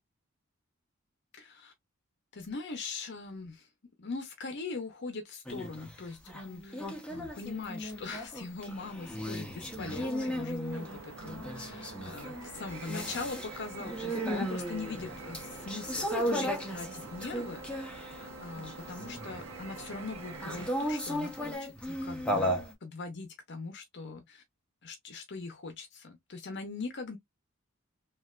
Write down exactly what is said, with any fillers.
Ты знаешь, эм, ну, скорее уходит в сторону. То есть он, 이렇게 э, понимает, что с 끊어가시는 его мамой, с которой Oui. ночевали вместе, уже ему вот это вот, э, с самого начала показал уже. Он просто не видит э, смысла Ça aujourd'hui avec тратить нервы, trucs э, потому что она все равно будет говорить то, ardents что sans она les toilettes. хочет, и как Par бы là. подводить к тому, что, ш- что ей хочется. То есть она никогда